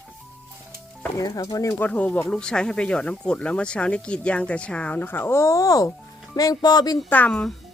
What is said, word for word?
นี่นะคะพ่อนิ่มก็โทรบอกลูกชายให้ไปหยอดน้ำกรดแล้วเมื่อเช้านี่กรีดยางแต่เช้านะคะโอ้แมงปอบินต่ำ